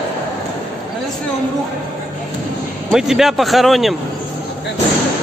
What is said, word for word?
А если умру? Мы тебя похороним.